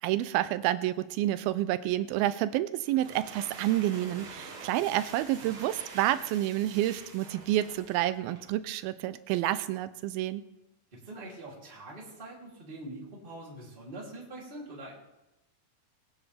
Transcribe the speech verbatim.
Einfache dann die Routine vorübergehend oder verbinde sie mit etwas Angenehmem. Kleine Erfolge bewusst wahrzunehmen hilft, motiviert zu bleiben und Rückschritte gelassener zu sehen. Gibt es denn eigentlich auch Tageszeiten, zu denen Mikropausen besonders hilfreich sind? Oder